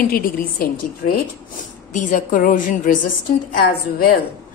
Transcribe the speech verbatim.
twenty degrees centigrade. These are corrosion resistant as well